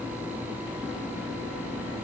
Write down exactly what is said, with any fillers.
(no speech)